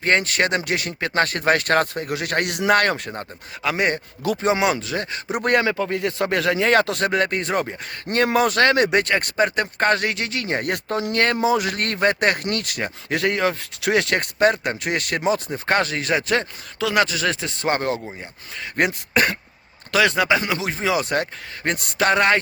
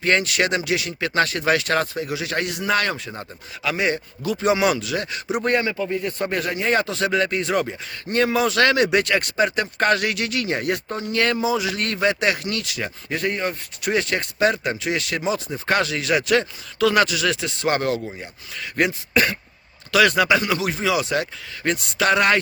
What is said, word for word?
pięć, siedem, dziesięć, piętnaście, dwadzieścia lat swojego życia i znają się na tym. A my, głupio mądrzy, próbujemy powiedzieć sobie, że nie, ja to sobie lepiej zrobię. Nie możemy być ekspertem w każdej dziedzinie. Jest to niemożliwe technicznie. Jeżeli czujesz się ekspertem, czujesz się mocny w każdej rzeczy, to znaczy, że jesteś słaby ogólnie. Więc to jest na pewno mój wniosek, więc starajcie